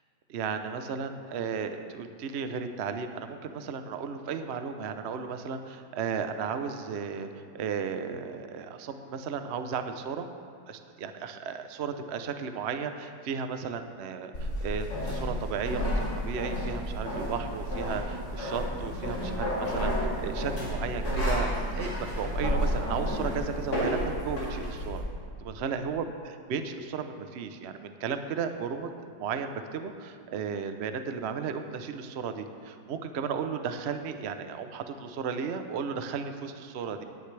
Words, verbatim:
يعني مثلًا آآ أنتِ قُلتِ لي غير التعليم، أنا ممكن مثلًا أنا أقول له في أي معلومة، يعني أنا أقول له مثلًا آآ أنا عاوز آآ أصمم مثلًا عاوز أعمل صورة أش يعني أخ صورة تبقى شكل معيّن فيها مثلًا آآ صورة طبيعية، منظر طبيعي، فيها مش عارف البحر وفيها الشط وفيها مش عارف مثلًا آآ شكل معيّن كده، أ ب باقوم قايل له مثلًا أنا عاوز صورة كذا، كذا وكلام من هو بينشئ لي الصورة، أنتِ متخيلة هو بينشئ الصورة من ما فيش، يعني من كلام كده prompt معيّن باكتبه آآ البيانات اللي باعملها يقوم ناشئ لي الصورة دي، ممكن كمان أقول له دخّلني يعني أقوم حاطط له صورة ليّا وأقول له دخّلني في وسط الصورة دي.